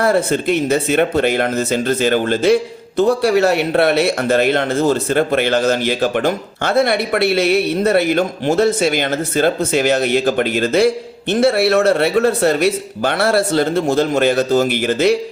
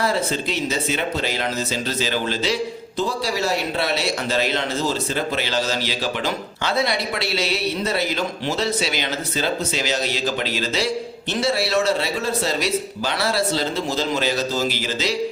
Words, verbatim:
பனாரஸிற்கு இந்த சிறப்பு ரயிலானது சென்று சேர உள்ளது. துவக்க விழா என்றாலே அந்த ரயிலானது ஒரு சிறப்பு ரயிலாக தான் இயக்கப்படும். அதன் அடிப்படையிலேயே இந்த ரயிலும் முதல் சேவையானது சிறப்பு சேவையாக இயக்கப்படுகிறது. இந்த ரயிலோட ரெகுலர் சர்வீஸ் பனாரஸ்ல இருந்து முதல் முறையாக துவங்குகிறது.